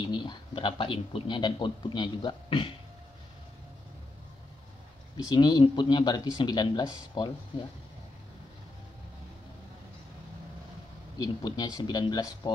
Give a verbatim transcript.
ini ya, berapa inputnya dan outputnya juga. Di sini inputnya berarti sembilan belas volt ya. Inputnya sembilan belas volt.